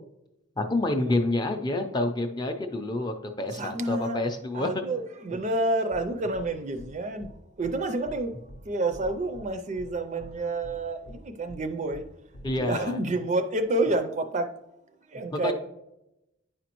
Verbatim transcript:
Aku main gamenya aja, tahu gamenya aja dulu waktu P S satu apa P S dua. Aku bener, aku karena main gamenya itu masih penting. P S aku masih zamannya ini kan Game Boy. Iya. Game Boy itu yang kotak, yang kotak. Kayak